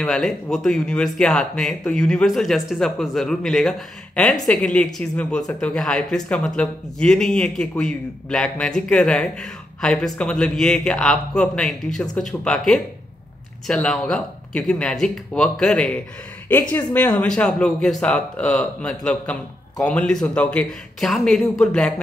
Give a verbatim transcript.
वाले, वो तो यूनिवर्स के हाथ में है, तो यूनिवर्सल जस्टिस आपको जरूर मिलेगा। एंड सेकेंडली एक चीज मैं बोल सकता हूँ कि हाई प्रीस्ट का मतलब ये नहीं है कि कोई ब्लैक मैजिक कर रहा है। हाई प्रीस्ट का मतलब ये है कि आपको अपना इंट्यूशंस को छुपा के चलना होगा, क्योंकि मैजिक वर्क कर रहे हैं। एक चीज मैं हमेशा आप लोगों के साथ आ, मतलब कम कॉमनली सुनता हूँ कि क्या मेरे ऊपर ब्लैक